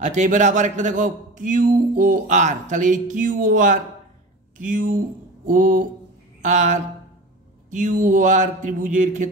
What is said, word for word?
আচ্ছা এবারে আবার একটা দেখো কিউ ও আর, তাহলে এই কিউ ও আর কিউ ও আর কিউ ও আর ত্রিভুজের ক্ষেত্রে